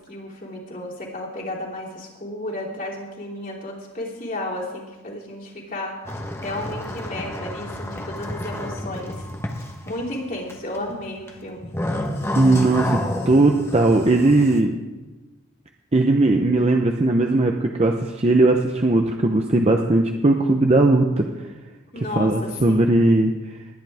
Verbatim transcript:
que o filme trouxe, aquela pegada mais escura, traz um climinha todo especial, assim, que faz a gente ficar realmente imerso ali, sentir todas as emoções. Muito intenso, eu amei o filme. Nossa, total. Ele, ele me, me lembra, assim, na mesma época que eu assisti ele, eu assisti um outro que eu gostei bastante, que foi o Clube da Luta, que fala Nossa, sim. sobre